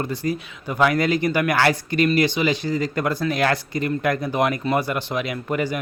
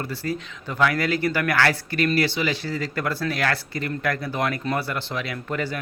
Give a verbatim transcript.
করতেছি। তো ফাইনালি কিন্তু আমি আইসক্রিম নিয়ে চলে এসেছি, দেখতে পাচ্ছেন এই আইসক্রিমটা কিন্তু অনেক মজার। সরি আমি পরে যাই